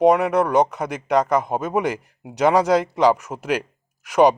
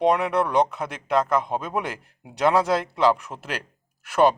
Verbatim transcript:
পনেরো লক্ষাধিক টাকা হবে বলে জানা যায় ক্লাব সূত্রে। সব